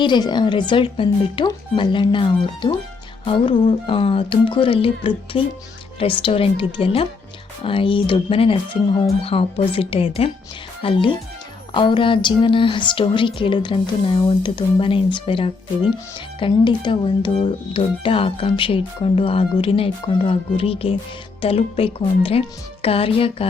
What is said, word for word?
ಈ ರಿಸಲ್ಟ್ ಬಂದುಬಿಟ್ಟು ಮಲ್ಲಣ್ಣ ಅವ್ರದ್ದು. ಅವರು ತುಮಕೂರಲ್ಲಿ ಪೃಥ್ವಿ ರೆಸ್ಟೋರೆಂಟ್ ಇದೆಯಲ್ಲ, ಈ ದೊಡ್ಡಮನೆ ನರ್ಸಿಂಗ್ ಹೋಮ್ ಆಪೋಸಿಟೇ ಇದೆ. ಅಲ್ಲಿ ಅವರ ಜೀವನ ಸ್ಟೋರಿ ಕೇಳಿದ್ರಂತೂ ನಾವಂತೂ ತುಂಬಾ ಇನ್ಸ್ಪೈರ್ ಆಗ್ತೀವಿ. ಖಂಡಿತ ಒಂದು ದೊಡ್ಡ ಆಕಾಂಕ್ಷೆ ಇಟ್ಕೊಂಡು ಆ ಗುರಿನ ಇಟ್ಕೊಂಡು ಆ ಗುರಿಗೆ ತಲುಪಬೇಕು ಅಂದರೆ ಕಾರ್ಯ